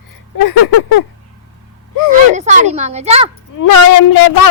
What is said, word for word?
साड़ी मांगे जा ना एम ले